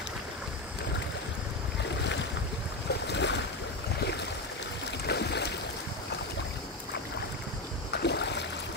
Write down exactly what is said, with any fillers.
(no speech)